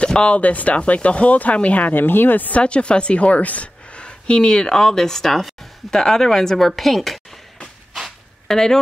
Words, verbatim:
all this stuff. Like the whole time we had him, he was such a fussy horse. He needed all this stuff. The other ones were pink. And I don't